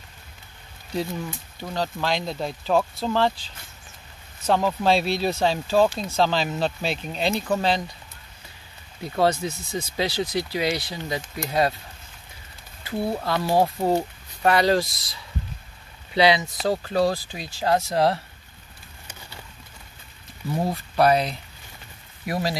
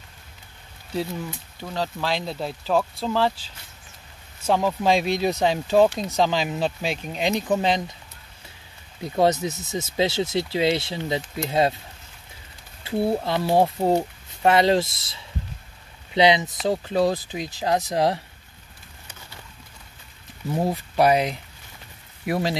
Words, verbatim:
Didn't, do not mind that I talk so much. Some of my videos I'm talking, some I'm not making any comment, because this is a special situation that we have two Amorphophallus plants so close to each other, moved by human